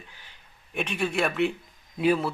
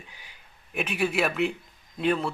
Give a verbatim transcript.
এটি যদি আপনি নিয়ম